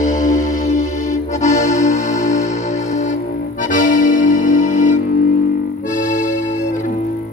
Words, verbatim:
(no speech)